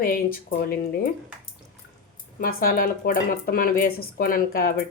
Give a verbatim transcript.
వేయించుకోవాలండి. మసాలాలు కూడా మొత్తం మనం వేసేసుకోనాను కాబట్టి